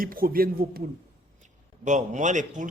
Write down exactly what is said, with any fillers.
proviennent vos poules? Bon, moi, les poules